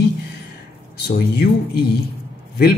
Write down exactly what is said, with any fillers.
So U E will